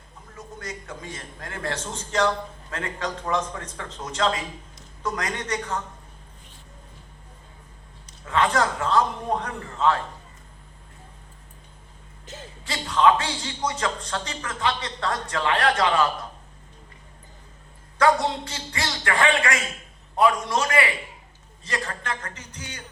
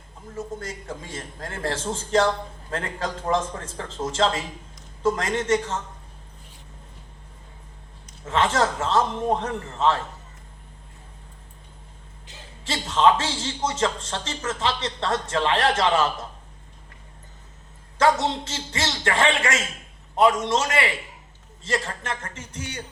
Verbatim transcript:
हम लोगों में एक कमी है, मैंने महसूस किया, मैंने कल थोड़ा पर इस पर सोचा भी, तो मैंने देखा राजा राम मोहन राय कि भाभी जी को जब सती प्रथा के तहत जलाया जा रहा था तब उनकी दिल दहल गई और उन्होंने, ये घटना घटी थी